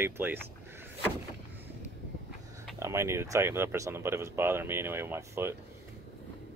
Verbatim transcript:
place. I might need to tighten it up or something, but it was bothering me anyway with my foot.